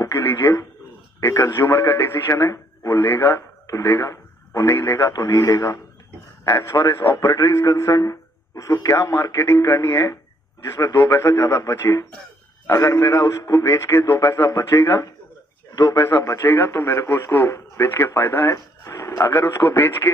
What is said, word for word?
के लीजिए, एक कंज्यूमर का डिसीजन है, वो लेगा तो लेगा, वो नहीं लेगा तो नहीं लेगा। As far as operator is concern, उसको क्या मार्केटिंग करनी है जिसमें दो पैसा ज्यादा बचे। अगर मेरा उसको बेच के दो पैसा बचेगा दो पैसा बचेगा तो मेरे को उसको बेच के फायदा है। अगर उसको बेच के